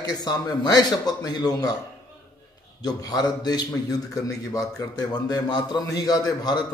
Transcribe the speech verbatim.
के सामने मैं शपथ नहीं लूंगा जो भारत देश में युद्ध करने की बात करते, वंदे मातरम नहीं गाते, भारत